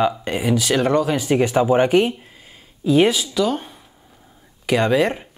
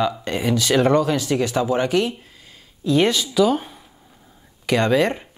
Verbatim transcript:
El reloj en stick está por aquí. Y esto, que a ver,